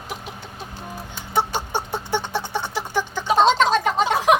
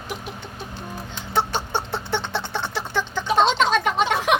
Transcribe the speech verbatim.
Tuk tuk tuk tuk tuk tuk tuk tuk tuk tuk tuk tuk tuk tuk tuk tuk tuk tuk tuk tuk.